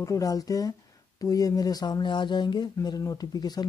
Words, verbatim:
photo डालते हैं तो ये मेरे सामने आ जाएंगे, मेरे नोटिफिकेशन